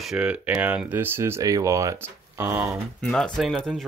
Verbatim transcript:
shit, and this is a lot. Um, I'm not saying nothing's